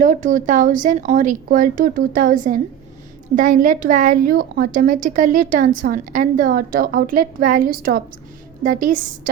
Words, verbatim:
below two thousand or equal to two thousand, the inlet value automatically turns on and the auto outlet value stops. That is